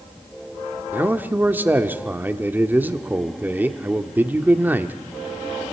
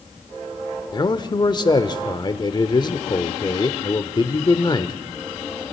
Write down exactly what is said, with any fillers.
Now if you are satisfied that it is a cold day, I will bid you good night.